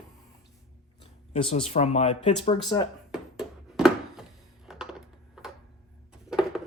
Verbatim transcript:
This was from my Pittsburgh set.